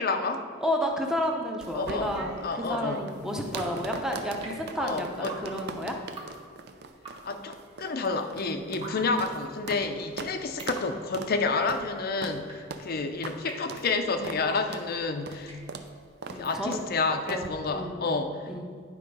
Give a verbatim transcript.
라마? 어, 나 그 사람은 좋아. 어, 내가 어, 그 어, 사람 어. 멋있더라고. 약간 야 비슷한 어, 약간 어. 그런 거야? 아 조금 달라. 이, 이 분야가. 근데 이 트래비스 스캇도 되게 알아주는 그 이런 힙합계에서 되게 알아주는 그 아티스트야. 그래서 뭔가 어